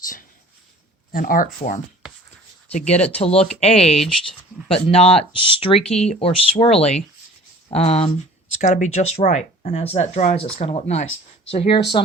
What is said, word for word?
an art form to get it to look aged, but not streaky or swirly. Um, it's got to be just right. And as that dries, it's going to look nice. So here's some